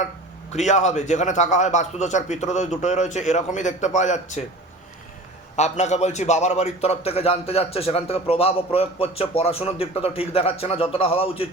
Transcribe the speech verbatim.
ক্রিয়া হবে, যেখানে থাকা হয় বাস্তুদোষ আর পিতৃদোষ দুটোই রয়েছে, এরকমই দেখতে পাওয়া যাচ্ছে। আপনাকে বলছি বাবার বাড়ির তরফ থেকে জানতে যাচ্ছে, সেখান থেকে প্রভাব ও প্রয়োগ করছে। পড়াশোনার দিকটা তো ঠিক দেখাচ্ছে না, যতটা হওয়া উচিত